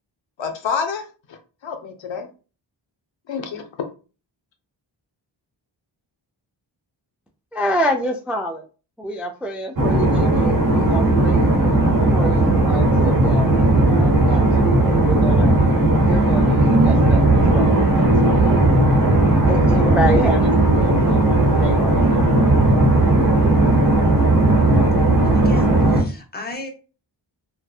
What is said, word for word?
But Father, help me today. Thank you. Ah, just holler. We are praying for you, Gigi. We are praying for you. I said that. Um, got to. We're gonna. You're going to need that stuff as well. Does anybody have anything they want to say right now? Again, I